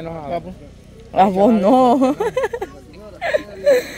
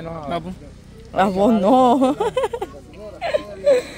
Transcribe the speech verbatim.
Ah bon, non.